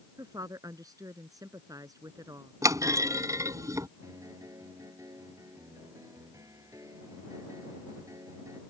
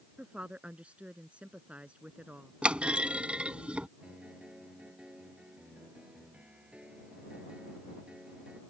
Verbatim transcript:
Her father understood and sympathized with it all.